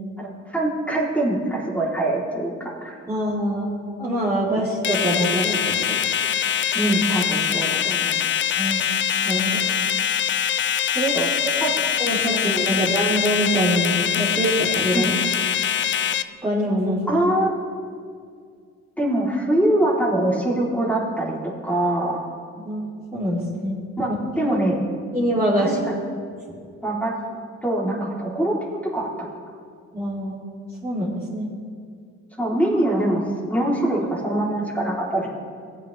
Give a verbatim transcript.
あの回回転率がすごい速いというか、ああ、まあ、バスとかもね。うん、多分そうだと思います。うん、なるほど。それと、さっきさっきのなんか団子みたいなのに使ってるとかで他にもなんか、他でも冬は多分おしるこだったりとか、うんそうなんですね。まあでもね、日に和菓子。確かに和菓子となんかところてんとかあったのかな。ああ、そうなんですね。そう、メニューでもよん種類とかそんなものしかなかったです。